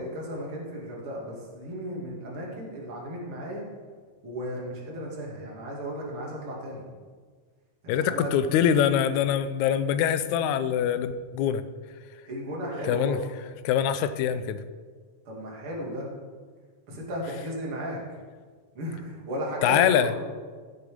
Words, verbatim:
كذا مكان في الغردقه، بس دي من الاماكن اللي علمت معايا ومش قادر انساها. يعني عايز اقول لك انا عايز اطلع تاني. يا يعني ريتك كنت قلت لي ده، انا ده انا ده انا بجهز طلعه للجونه الجونه حلوه كمان برضه. كمان عشرة ايام كده. طب ما حلو ده، بس انت هتحجز لي معاك ولا حجزت تعالى. بره؟